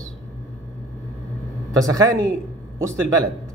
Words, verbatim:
فسخاني وسط البلد